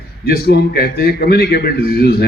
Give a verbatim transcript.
जिसको हम कहते हैं कम्युनिकेबल डिजीजेज हैं।